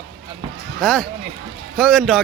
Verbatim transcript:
ฮะเขาเอิ้นดอก